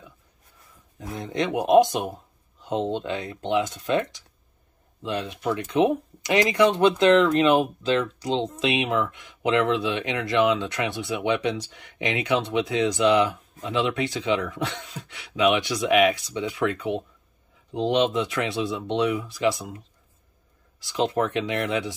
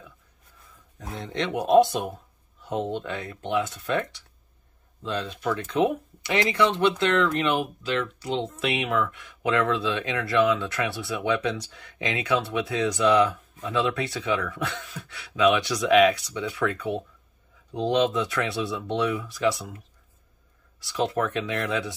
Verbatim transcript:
And then it will also hold a blast effect. That is pretty cool. And he comes with their, you know, their little theme or whatever, the Energon, the translucent weapons. And he comes with his, uh, another pizza cutter. No, it's just an axe, but it's pretty cool. Love the translucent blue. It's got some sculpt work in there. That is